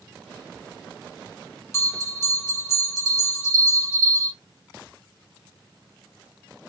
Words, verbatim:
(no speech)